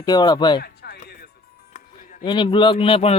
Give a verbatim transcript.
કેવાળા ભાઈ એની બ્લોગ ને પણ